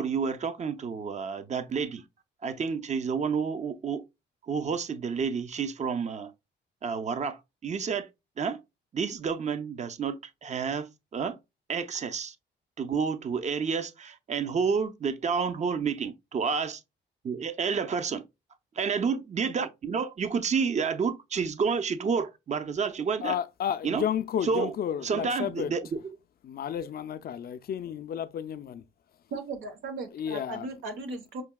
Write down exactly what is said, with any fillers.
you were talking to uh, that lady. I think she's the one who who, who hosted the lady. She's from uh, uh, Warrap. You said huh, this government does not have uh, access to go to areas and hold the town hall meeting to ask the elder person. And Adud did that. You know, you could see Adud. She's going. She toured Barghazal. She went there. Uh, uh, you know, Jonko, so Jonko, sometimes the, the, Malish manaka like kini bula penyeman. Yeah, Adud is too.